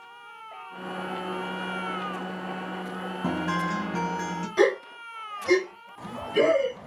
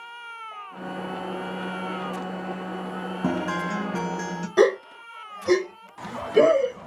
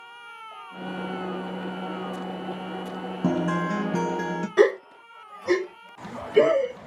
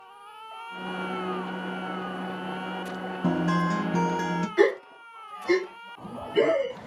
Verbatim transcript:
(no speech)